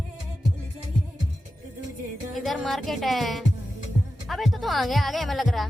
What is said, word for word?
इधर मार्केट है। अबे तो तू आ गया आ गया हमें लग रहा।